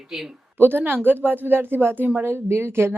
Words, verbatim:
team પોતાના અંગત બાતમીદારથી બાતમી મળેલ બિલ ખેલના